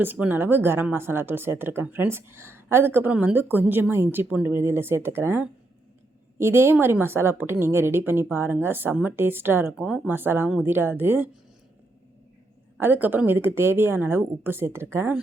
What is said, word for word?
ஒரு ஸ்பூன் அளவு கரம் மசாலா தூள் சேர்த்துருக்கேன் ஃப்ரெண்ட்ஸ். அதுக்கப்புறம் வந்து கொஞ்சமாக இஞ்சி பூண்டு விழுதியில் சேர்த்துக்கிறேன். இதே மாதிரி மசாலா போட்டு நீங்கள் ரெடி பண்ணி பாருங்கள், செம்ம டேஸ்ட்டாக இருக்கும், மசாலாவும் உதிராது. அதுக்கப்புறம் இதுக்கு தேவையான அளவு உப்பு சேர்த்துருக்கேன்.